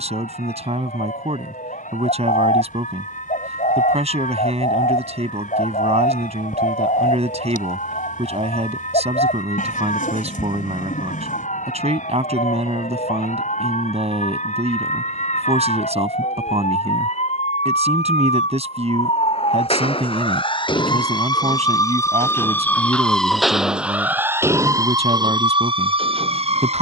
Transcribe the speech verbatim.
episode from the time of my courting, of which I have already spoken. The pressure of a hand under the table gave rise in the dream to that under the table, which I had subsequently to find a place for in my recollection. A trait after the manner of the find in the Lido forces itself upon me here. It seemed to me that this view had something in it, because the unfortunate youth afterwards mutilated his genital organ, of which I have already spoken. The